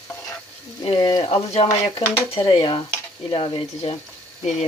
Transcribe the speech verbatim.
e, alacağıma yakında tereyağı ilave edeceğim. Bir